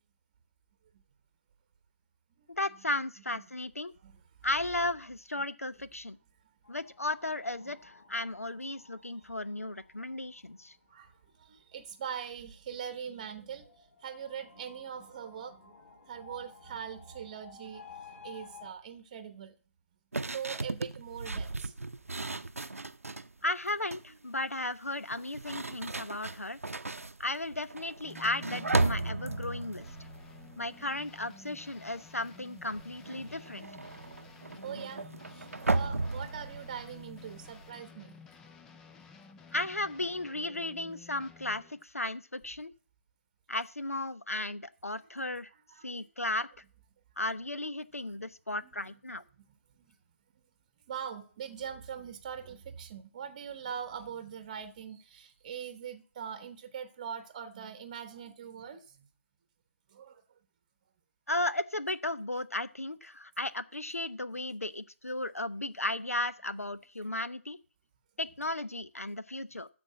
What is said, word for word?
That sounds fascinating. I love historical fiction. Which author is it? I'm always looking for new recommendations. It's by Hilary Mantel. Have you read any of her work? Her Wolf Hall trilogy is uh, incredible, though a bit more dense. I haven't, but I have heard amazing things about her. I will definitely add that to my ever growing list. My current obsession is something completely different. Oh, yeah. Uh, what are you diving into? Surprise me. I have been rereading some classic science fiction. Asimov and Arthur C. Clarke are really hitting the spot right now. Wow, big jump from historical fiction. What do you love about the writing? Is it uh, intricate plots or the imaginative worlds? Uh, it's a bit of both, I think. I appreciate the way they explore uh, big ideas about humanity, technology, and the future.